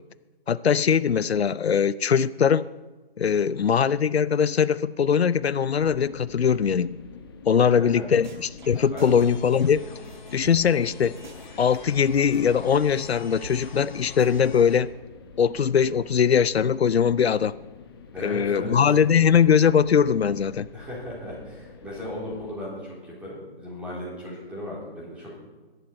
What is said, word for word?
Hatta şeydi mesela e, çocuklarım e, mahalledeki arkadaşlarıyla futbol oynarken ben onlara da bile katılıyordum yani. Onlarla birlikte işte futbol oyunu falan diye. Düşünsene işte altı yedi ya da on yaşlarında çocuklar işlerinde böyle otuz beş otuz yedi yaşlarında kocaman bir adam. E, Evet, evet. Mahallede hemen göze batıyordum ben zaten. Mesela onu onu ben de çok yaparım. Bizim mahallenin çocukları vardır. Benim de çok